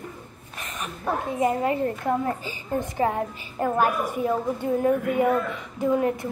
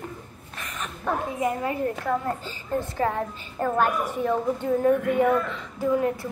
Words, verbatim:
Hope you guys make sure to comment and subscribe and like this video. We'll do another video doing it tomorrow.